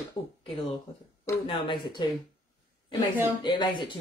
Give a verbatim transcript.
Oh, get a little closer. Oh, no, it makes it too. It makes it, it makes it too